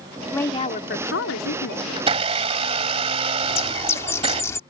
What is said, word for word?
Late hour for callers, isn't it?